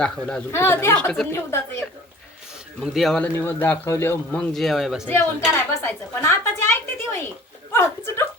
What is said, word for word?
दाखवला अजून मग देवाला निवड दाखवले मग जेवाय बसायचं जेवण कराय बसायचं पण आताची ऐकते ती होई